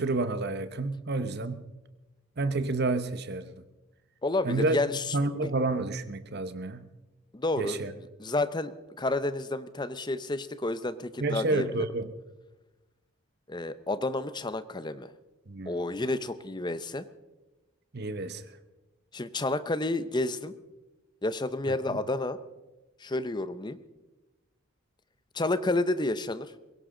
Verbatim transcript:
Türü bana daha yakın. O yüzden ben Tekirdağ'ı seçerdim. Olabilir. Yani biraz yani İstanbul'da falan da düşünmek lazım ya. Doğru. Yaşayan. Zaten Karadeniz'den bir tane şehir seçtik. O yüzden Tekirdağ evet, evet, doğru. Ee, Adana mı Çanakkale mi? Hmm. O yine çok iyi vs. İyi vs. Şimdi Çanakkale'yi gezdim. Yaşadığım yerde Adana. Şöyle yorumlayayım. Çanakkale'de de yaşanır.